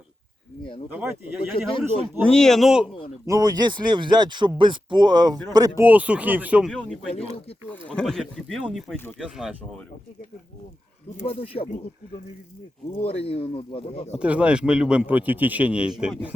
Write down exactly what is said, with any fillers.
Не, ну, давайте, я, я не говорю, что он плохой. Не, ну, ну, если взять, чтобы без по, Сереж, при посухе и всем... Тебе он не пойдет. Вот поверь, тебе он не пойдет, я знаю, что говорю. Тут два доща, откуда не видно. В Орені воно два доща. А ти ж знаєш, ми любимо проти течення йти.